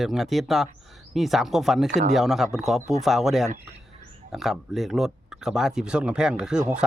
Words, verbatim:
งอาทิตย์เนาะมีสามความฝันในขึ้นเดียวนะครับเป็นขอปูฟ้าว่าแดงนะครับเลขรถกระบะที่ไปชนกำแพงก็คือหก